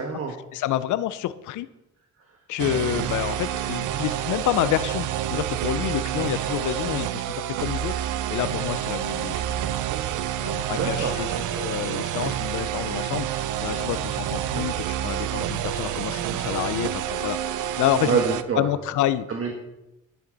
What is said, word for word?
Et ça m'a vraiment surpris que, bah, en fait, il écoute même pas ma version. C'est-à-dire que pour lui, le client, il a toujours raison, il il fait comme il veut. Et là, pour moi, c'est la pas gâché, heu, l'expérience, une belle expérience ensemble. Là, tu vois, tu t'en rends compte que tu prends la défense d'une personne alors que moi, je suis salarié, enfin, voilà. Là, en fait, je Ouais, me bien sens sûr, ouais. vraiment trahi. Comme les